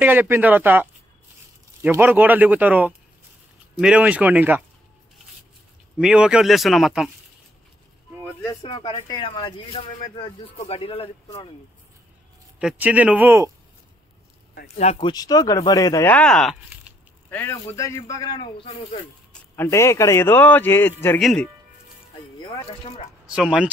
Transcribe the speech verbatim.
గట్టిగా చెప్పిన తర్వాత ఎవరు గోడలు దిగుతారో మీరే ఊహించుకోండి. ఇంకా మీ ఓకే వదిలేస్తున్నా మొత్తం నువ్వు వదిలేస్తున్నావు కరెక్టే. మన జీవితం ఏమైతే చూసుకో, గడ్డిలో తిప్పుతున్నాను. తెచ్చింది నువ్వు, నా కుచ్చుతో గడబడేదయా గుద్ద జిబ్బకరా నువ్వు కూర్చొని కూర్చోండి అంటే ఇక్కడ ఏదో జరిగింది. సో మంచి